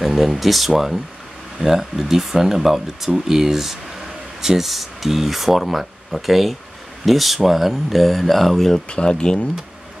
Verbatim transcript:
And then this one, yeah, the difference about the two is just the format. Okay, this one, then I will plug in